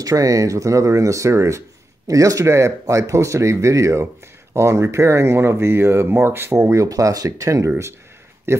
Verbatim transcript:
Trains with another in the series. Yesterday I, I posted a video on repairing one of the uh, Marx four-wheel plastic tenders. If